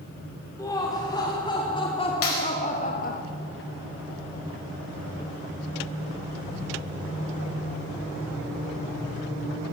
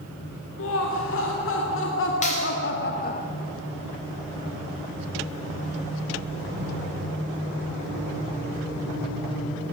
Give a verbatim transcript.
(no speech)